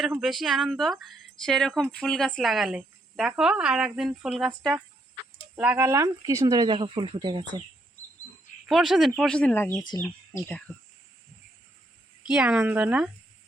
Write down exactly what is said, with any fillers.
এরকম বেশি আনন্দ সেরকম ফুল গাছ লাগালে। দেখো আর একদিন ফুল গাছটা লাগালাম, কি সুন্দর দেখো ফুল ফুটে গেছে। পরশু দিন পরশু দিন লাগিয়েছিলাম, এই দেখো কি আনন্দ না।